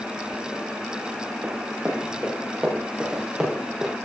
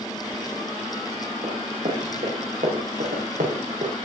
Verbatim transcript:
(no speech)